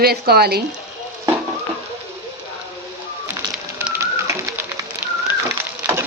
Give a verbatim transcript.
వేసుకోవాలి.